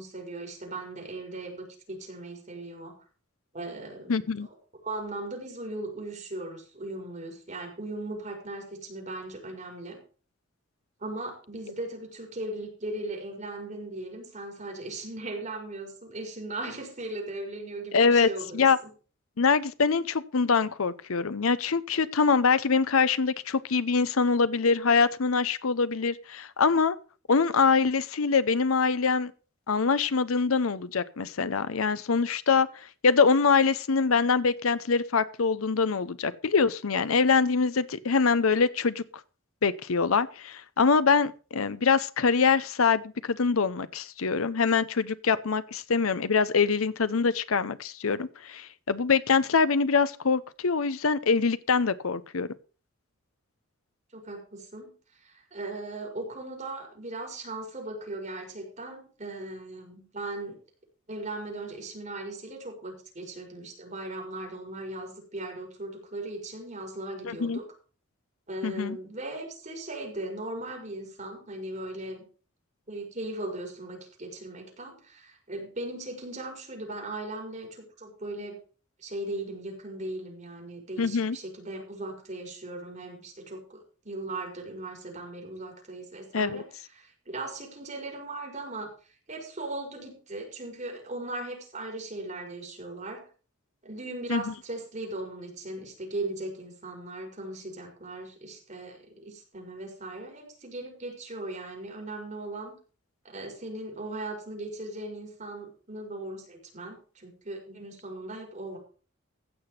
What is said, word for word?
seviyor, işte, ben de evde vakit geçirmeyi seviyor. Hı Emm, hı. o anlamda biz uyu uyuşuyoruz, uyumluyuz. Yani uyumlu partner seçimi bence önemli. Ama bizde tabii Türk evlilikleriyle evlendin diyelim, sen sadece eşinle evlenmiyorsun, eşinin ailesiyle de evleniyor gibi bir şey Evet, ya, oluyorsun. Nergis, ben en çok bundan korkuyorum. Ya, çünkü tamam, belki benim karşımdaki çok iyi bir insan olabilir, hayatımın aşkı olabilir ama onun ailesiyle benim ailem anlaşmadığında ne olacak mesela? Yani, sonuçta ya da onun ailesinin benden beklentileri farklı olduğunda ne olacak? Biliyorsun, yani, evlendiğimizde di hemen, böyle, çocuk bekliyorlar ama ben, eee, biraz kariyer sahibi bir kadın da olmak istiyorum. Hemen çocuk yapmak istemiyorum. E, biraz evliliğin tadını da çıkarmak istiyorum. Ya, bu beklentiler beni biraz korkutuyor. O yüzden evlilikten de korkuyorum. Çok haklısın. Eee, o konuda biraz şansa bakıyor gerçekten. Eee, ben evlenmeden önce eşimin ailesiyle çok vakit geçirdim. İşte, bayramlarda onlar yazlık bir yerde oturdukları için yazlığa Hı hı. gidiyorduk. Hı hı. Eee, ve hepsi şeydi, normal bir insan. Hani, böyle, eee, keyif alıyorsun vakit geçirmekten. Eee, benim çekincem şuydu, ben ailemle çok çok, böyle, şey değilim, yakın değilim, yani, Hı değişik bir hı. şekilde hem uzakta yaşıyorum hem, işte, çok yıllardır üniversiteden beri uzaktayız vs. Evet. Biraz çekincelerim vardı ama hepsi oldu gitti. Çünkü onlar hepsi ayrı şehirlerde yaşıyorlar. Düğün Hı biraz hı. stresliydi onun için. İşte, gelecek insanlar, tanışacaklar, işte, isteme vs. Hepsi gelip geçiyor, yani. Önemli olan, eee, senin o hayatını geçireceğin insanı doğru seçmen. Çünkü günün sonunda hep o